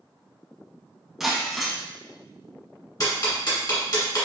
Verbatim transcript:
(no speech)